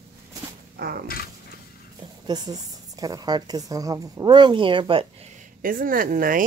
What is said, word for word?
Um, this is it's kind of hard because I don't have room here, but isn't that nice?